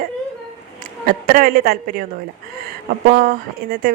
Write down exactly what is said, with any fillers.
അത്ര വലിയ താല്പര്യമൊന്നുമില്ല. അപ്പോൾ ഇന്നത്തെ